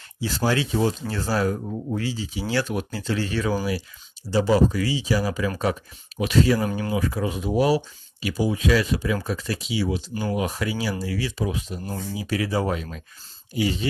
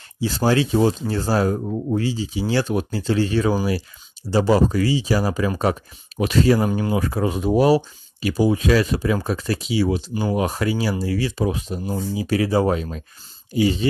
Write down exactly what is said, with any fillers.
И смотрите, вот, не знаю, увидите, нет вот металлизированной добавкой. Видите, она прям как вот феном немножко раздувал, и получается прям как такие вот, ну, охрененный вид просто, ну, непередаваемый. И здесь